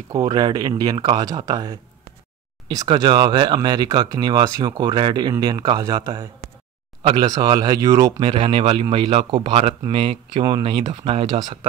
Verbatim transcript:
को red Indian कहा जाता है? इसका जवाब है अमेरिका के निवासियों को रेड इंडियन कहा जाता है। अगला सवाल है यूरोप में रहने वाली महिला को भारत में क्यों नहीं दफनाया जा सकता?